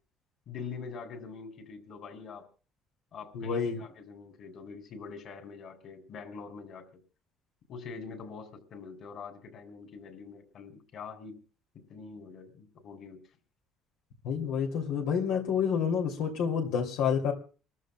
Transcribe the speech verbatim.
दिल्ली में जाके जमीन खरीद लो भाई आप आप कहीं भी वही। जाके जमीन खरीदोगे किसी बड़े शहर में जाके, बैंगलोर में जाके, उस एज में तो बहुत सस्ते मिलते हैं, और आज के टाइम में उनकी वैल्यू में कल क्या ही कितनी ही हो जाए होगी। भाई वही तो सोचो भाई, मैं तो वही सोच रहा हूँ ना, सोचो वो दस साल का